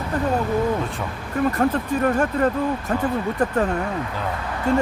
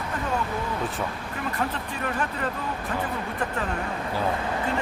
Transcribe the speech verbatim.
하더라고. 그렇죠. 그러면 간접질을 하더라도 간접을 못 잡잖아요. 아. 근데